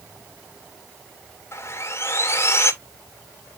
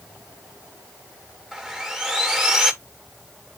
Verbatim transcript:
(no speech)